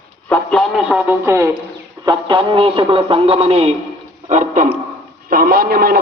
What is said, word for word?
సత్యాన్ని శోధించే సత్యాన్వేషకుల సంఘమని అర్థం. సామాన్యమైన